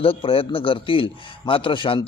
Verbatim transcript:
प्रयत्न करतील, मात्र शांती